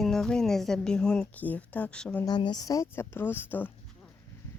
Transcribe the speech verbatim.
Новини за бігунків, так що вона несеться просто